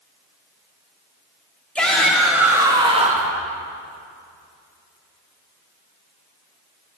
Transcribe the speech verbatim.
(no speech)